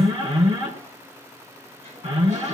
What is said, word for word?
(no speech)